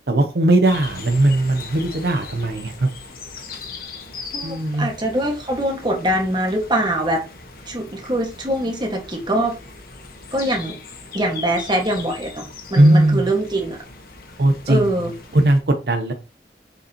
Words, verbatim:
แต่ว่าคงไม่ด่ามันมันมันไม่รู้จะด่าทำไมครับอาจจะด้วยเขาโดนกดดันมาหรือเปล่าแบบคือช่วงนี้เศรษฐกิจก็ก็อย่างอย่างแบดแซดอย่างบ่อยอะต่อมันมันคือเรื่องจริงอะโอ้จริงคุณนางกดดันแล้ว